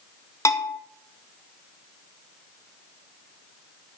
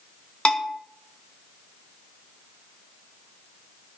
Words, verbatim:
(no speech)